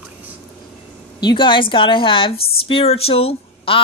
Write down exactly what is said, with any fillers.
You guys gotta have spiritual